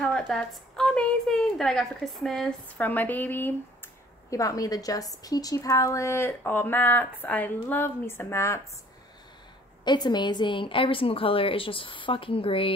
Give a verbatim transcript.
palette that's amazing that I got for Christmas from my baby. He bought me the Just Peachy palette, all mattes. I love me some mattes. It's amazing. Every single color is just fucking great.